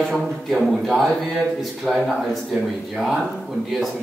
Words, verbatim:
Der Modalwert ist kleiner als der Median und der ist